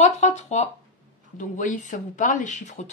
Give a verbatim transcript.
trois trois trois. Donc vous voyez, ça vous parle les chiffres